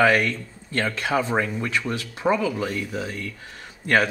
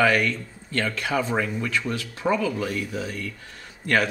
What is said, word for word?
a you know covering which was probably the you know